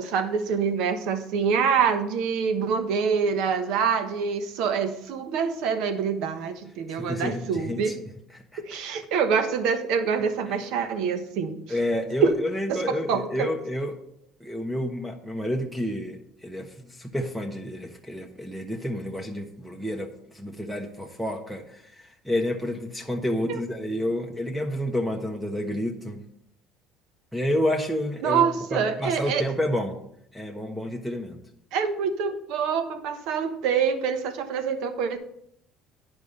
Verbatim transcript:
sabe, desse universo assim, ah, de blogueiras, ah, de so- é, super celebridade, entendeu? Eu gosto das sub. Entendi. Eu gosto desse, eu gosto dessa baixaria, assim. É, eu, eu nem tô, As eu, eu, fofocas. eu, eu- o meu, ma- meu marido que ele é super fã de, ele é, ele é, ele é desse mundo, ele gosta de blogueira, celebridade, fofoca, ele é por esses conteúdos, aí eu, ele que apresentou Matando Matheus a Grito, e aí eu acho, eu, Nossa, pra passar o tempo é, é é, bom, é bom, bom de entretenimento. é muito bom para passar o tempo. Ele só te apresentou coisa